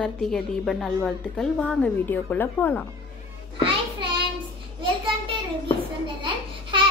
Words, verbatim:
கார்த்திகை தீப நல்வாழ்த்துக்கள். வாங்க வீடியோக்குள்ள போலாம். Hi friends, welcome to Rugi's Wonderland.